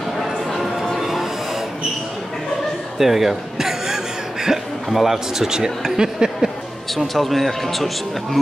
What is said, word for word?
There we go. I'm allowed to touch it. Someone tells me I can touch a